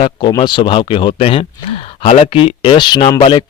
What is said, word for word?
कोमल स्वभाव के होते हैं। हालांकि एस नाम वाले